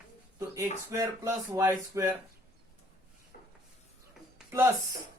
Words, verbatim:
तो x square plus y square plus